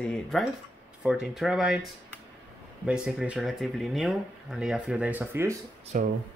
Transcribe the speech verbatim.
The drive, fourteen terabytes, basically it's relatively new, only a few days of use, so